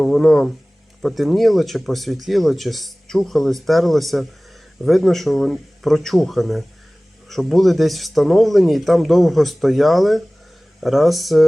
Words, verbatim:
Воно потемніло, чи посвітліло, чи чухалось, стерлося. Видно, що воно прочухане. Що були десь встановлені і там довго стояли. Раз